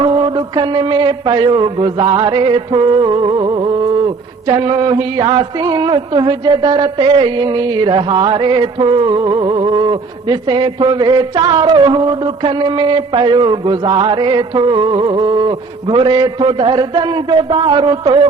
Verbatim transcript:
दुखन में पयो गुज़ारे थो चनो ही यासीन तुझे दर ते नीर हारे थो दिसे थो वेचारो दुखन में पयो गुज़ारे थो घुरे थो दर्दन जो दारू तो